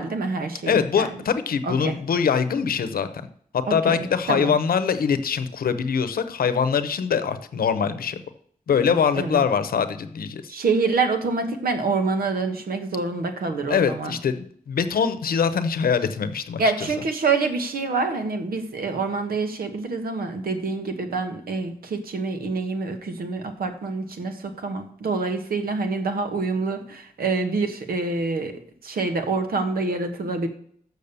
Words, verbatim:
değil mi her şeyi? Evet, bu Yani. tabii ki bunun Okey. bu yaygın bir şey zaten. Hatta belki de Okey. Tamam. hayvanlarla iletişim kurabiliyorsak hayvanlar için de artık normal bir şey bu. Böyle varlıklar Evet. var sadece diyeceğiz. Şehirler otomatikmen ormana dönüşmek zorunda kalır o Evet, zaman. işte beton zaten hiç hayal etmemiştim Ya açıkçası. çünkü şöyle bir şey var, hani biz e, ormanda yaşayabiliriz ama dediğin gibi ben e, keçimi, ineğimi, öküzümü apartmanın içine sokamam. Dolayısıyla hani daha uyumlu e, bir e, şeyde ortamda yaratılabilir